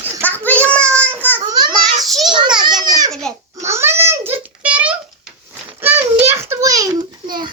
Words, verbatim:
Bak benim alan maşina getirdim. Mama lan cırt verin. Lan yakta bu evim. Ne?